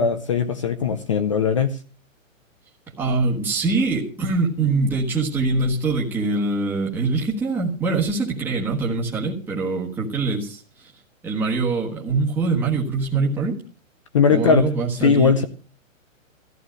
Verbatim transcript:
La serie va a ser como cien dólares. Ah, sí, de hecho estoy viendo esto de que el, el G T A, bueno, eso se te cree, ¿no? Todavía no sale, pero creo que les, el Mario, un juego de Mario, creo que es Mario Party, El Mario o algo Kart, va a sí, igual. salir.